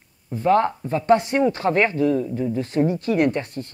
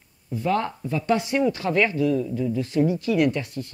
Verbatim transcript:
va, va passer au travers de, de, de ce liquide interstitiel.